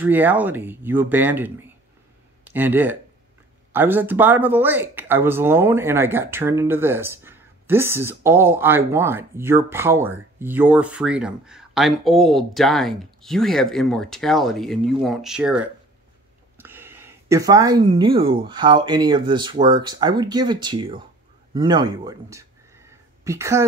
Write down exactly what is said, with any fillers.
reality. You abandoned me. And it. I was at the bottom of the lake. I was alone and I got turned into this. This is all I want. Your power, your freedom. I'm old, dying. You have immortality and you won't share it. If I knew how any of this works, I would give it to you. No, you wouldn't. Because